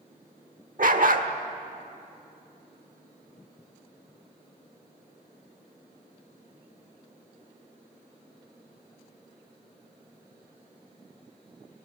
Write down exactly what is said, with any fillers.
(no speech)